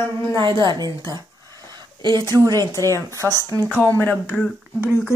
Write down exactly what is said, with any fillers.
Nej, det är det inte. Jag tror inte det, fast min kamera bru- brukar